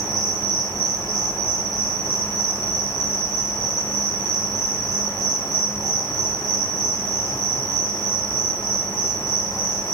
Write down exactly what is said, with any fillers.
(no speech)